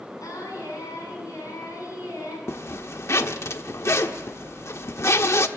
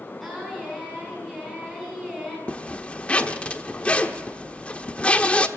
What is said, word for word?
(no speech)